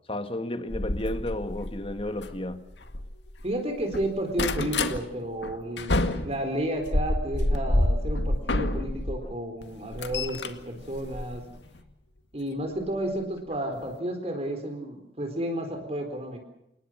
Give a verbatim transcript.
O sea, ¿son independientes o tienen ideología? Fíjate que sí hay partidos políticos, pero la ley acá te deja hacer un partido político con alrededor de seis personas. Y más que todo hay ciertos partidos que reciben más apoyo económico.